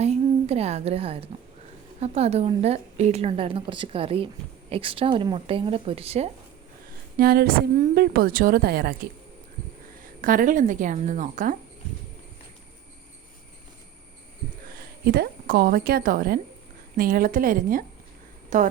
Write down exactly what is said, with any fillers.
ഭയങ്കര ആഗ്രഹമായിരുന്നു. അപ്പോൾ അതുകൊണ്ട് വീട്ടിലുണ്ടായിരുന്ന കുറച്ച് കറിയും എക്സ്ട്രാ ഒരു മുട്ടയും കൂടെ പൊരിച്ച് ഞാനൊരു സിമ്പിൾ പൊതിച്ചോറ് തയ്യാറാക്കി. കറികൾ എന്തൊക്കെയാണെന്ന് നോക്കാം. ഇത് കോവയ്ക്ക തോരൻ, നീളത്തിലരിഞ്ഞ് തോരൻ